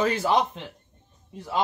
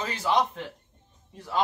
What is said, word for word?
Oh, he's off it. He's off.